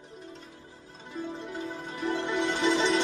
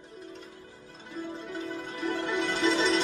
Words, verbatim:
(no speech)